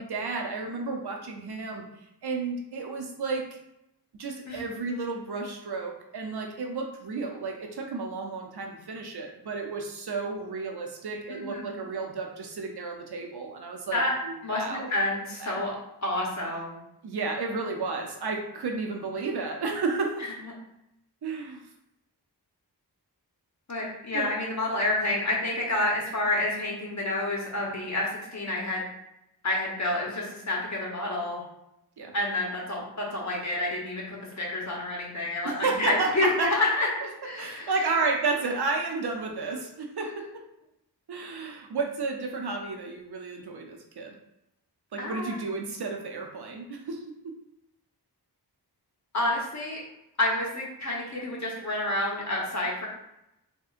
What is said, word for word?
Dad, I remember watching him, and it was, like, just every little brush stroke, and, like, it looked real, like, it took him a long, long time to finish it, but it was so realistic, it looked like Mhm. a real duck just sitting there on the table, and I was like, That must have "Wow." been Wow. so awesome. Yeah, it really was. I couldn't even believe it. But, yeah, I mean, the model airplane, I think I got as far as painting the nose of the F sixteen I had I had built, it was just a snap together model, Yeah. and then that's all that's all I did, I didn't even put the stickers on or anything, I let my dad do that. Like, "Alright, that's it, I am done with this." What's a different hobby that you really enjoyed as a kid? Like, what did you do Um instead of the airplane? Honestly, I was the kinda kid who would just run around outside for